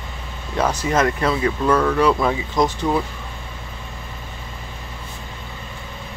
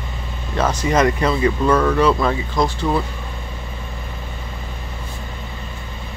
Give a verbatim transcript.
Y'all see how the camera get blurred up when I get close to it?